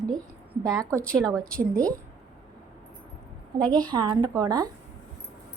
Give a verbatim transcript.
అండి బ్యాక్ వచ్చి ఇలా వచ్చింది. అలాగే హ్యాండ్ కూడా